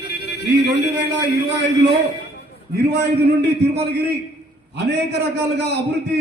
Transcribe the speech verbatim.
ఈ రెండు వేల ఇరవై ఐదులో ఇరవై ఐదు నుండి తిరుమలగిరి అనేక రకాలుగా అభివృద్ధి